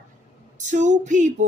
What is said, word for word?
two people